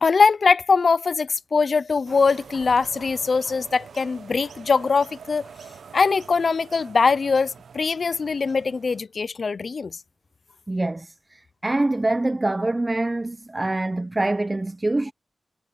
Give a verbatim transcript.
Online platform offers exposure to world-class resources that can break geographical and economical barriers previously limiting the educational dreams. Yes. And when the governments and the private institutions